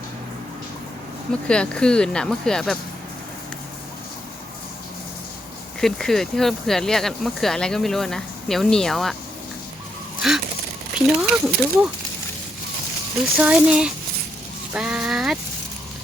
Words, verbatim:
มะเขือคืนน่ะมะเขือแบบคืนๆที่เขาเขือเรียกกันมะเขืออะไรก็ไม่รู้นะเหนียวเหนียวอ่ะพี่น้องดูดูซอยแน่ปาด